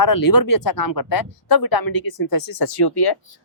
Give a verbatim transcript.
हमारा लीवर भी अच्छा काम करता है, तब विटामिन डी की सिंथेसिस अच्छी होती है।